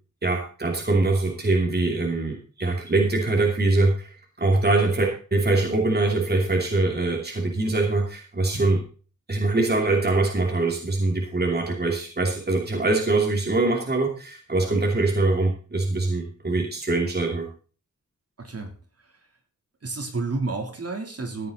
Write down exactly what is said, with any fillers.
Ja, dazu kommen noch so Themen wie, ähm, ja, gelenkte Kaltakquise. Auch da, ich habe vielleicht den falschen Opener, ich habe vielleicht falsche, äh, Strategien, sage ich mal, aber es ist schon ich mache nichts anderes, als ich damals gemacht habe. Das ist 'n bisschen die Problematik, weil ich weiß also, ich habe alles genauso, wie ich's immer gemacht habe, aber es kommt aktuell nichts mehr bei rum. Das ist 'n bisschen irgendwie strange, sage ich mal. Okay. Ist das Volumen auch gleich? Also